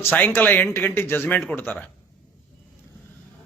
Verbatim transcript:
ಸಾಯಂಕಾಲ ಎಂಟು ಗಂಟೆಗೆ ಜಜ್ಮೆಂಟ್ ಕೊಡ್ತಾರ.